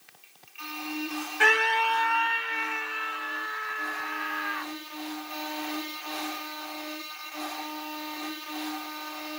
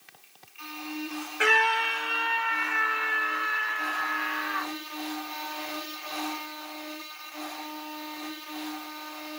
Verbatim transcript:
(no speech)